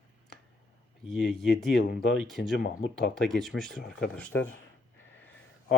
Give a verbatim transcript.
yedi yılında ikinci Mahmut tahta geçmiştir arkadaşlar.